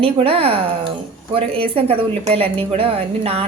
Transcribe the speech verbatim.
అన్నీ కూడా కూర వేసాం కదా, ఉల్లిపాయలు అన్నీ కూడా అన్నీ నా